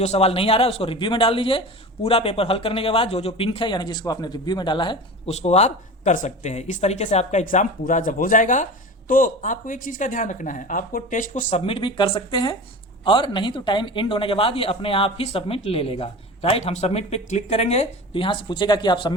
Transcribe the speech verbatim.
जो सवाल नहीं आ रहा है उसको रिव्यू में डाल दीजिए। पूरा पेपर हल करने के बाद जो जो पिंक है यानी जिसको आपने रिव्यू में डाला है उसको आप कर सकते हैं। इस तरीके से आपका एग्जाम पूरा जब हो जाएगा तो आपको एक चीज़ का ध्यान रखना है, आपको टेस्ट को सबमिट भी कर सकते हैं और नहीं तो टाइम एंड होने के बाद ये अपने आप ही सबमिट ले लेगा। राइट, हम सबमिट पे क्लिक करेंगे तो यहाँ से पूछेगा कि आप सबमिट